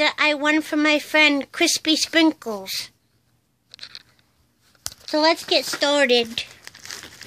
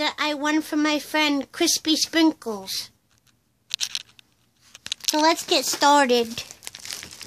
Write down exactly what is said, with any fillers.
that I won from my friend Crispy Sprinkles. So let's get started.